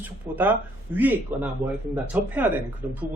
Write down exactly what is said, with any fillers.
축보다 위에 있거나 뭐 하여튼 다 접해야 되는 그런 부분